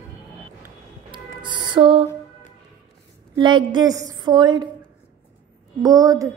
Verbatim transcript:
So like this, fold both